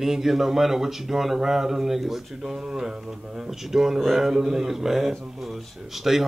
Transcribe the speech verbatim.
You ain't getting no money. What you doing around them niggas? What you doing around them, man? What you doing around them niggas, man? Some bullshit. Stay home.